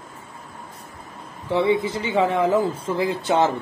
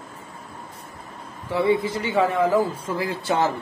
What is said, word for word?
तो अभी खिचड़ी खाने वाला हूँ सुबह के चार बजे।